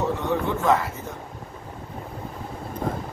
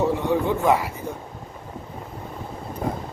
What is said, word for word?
nó hơi vất vả thế thôi.